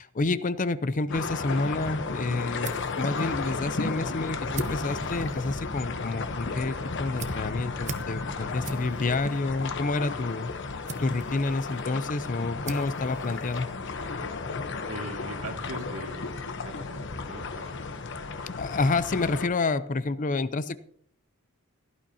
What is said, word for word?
Oye, cuéntame, por ejemplo, esta semana, eh, más bien desde hace mes y medio que tú empezaste, ¿empezaste con como con qué tipo de entrenamiento? ¿Te podías seguir diario? ¿Cómo era tu tu rutina en ese entonces o cómo estaba planteada? Eh, ¿antes o después? A ajá, sí, me refiero a, por ejemplo, entraste